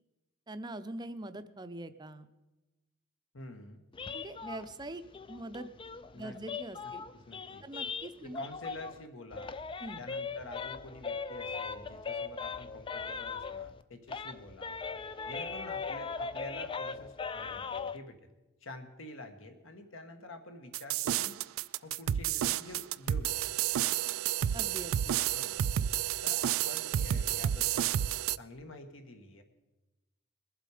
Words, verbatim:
त्यांना अजून काही मदत हवी आहे का? हं. म्हणजे व्यावसायिक मदत गरजेची असेल, नक्कीच, तर नक्कीच. नक्कीच की त्यांना काउन्सिलरशी बोला. हं. त्यानंतर अजून कोणी व्यक्ती असेल, ज्याच्यासोबत आपण कम्फर्टेबल असणार, त्याच्याशी बोला. जेणेकरून आपल्या आपल्याला थोडंसं अ, हे भेटेल, शांती लागेल आणि त्यानंतर आपण विचार करून मग पुढचे निर्णय घेऊ घेऊ शकतो. अगदी, अगदी. बरोबर. तर आपण या याबद्दल चांगली माहिती दिली आहे.